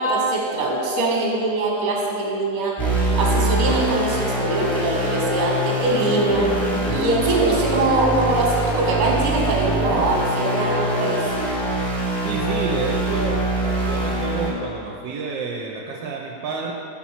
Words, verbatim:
Puedo hacer traducciones en línea, clases en línea, asesoría en el comercio exterior de la universidad en en línea. Y en Chile no sé cómo, cómo lo haces tú, porque acá en Chile está bien, no, sí, es- Sí, sí, de hecho, actualmente, bueno, cuando me fui de la casa de mis padres,